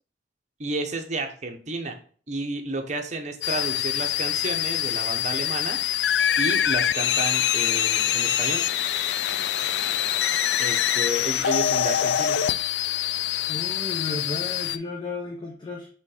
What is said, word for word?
y ese es de Argentina. Y lo que hacen es traducir las canciones de la banda alemana y las cantan eh, en español. Este, ellos son de Argentina. Uy, oh, verdad, aquí lo acabo de encontrar.